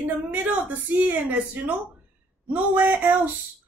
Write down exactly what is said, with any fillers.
in the middle of the sea, and there's, you know, nowhere else